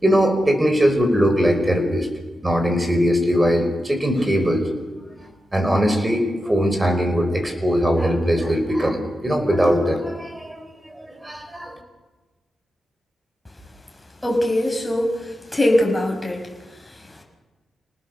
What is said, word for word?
You know, technicians would look like therapists, nodding seriously while checking cables. And honestly, phones hanging would expose how helpless we'll become, you know, without them. Okay, so think about it.